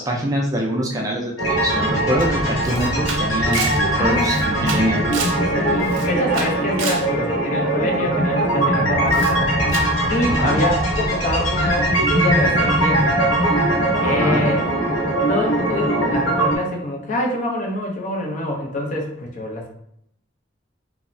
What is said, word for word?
páginas de algunos canales de televisión. Recuerdo que Cartoon Network tenía videojuegos en línea. Porque ya sabes que es la cosa que tiene el colegio, que no está en la trabajo. Y había un computador con una computadora bastante vieja. Todo el mundo en la clase como que, ay, yo hago lo nuevo, yo hago lo nuevo. Entonces, pues yo las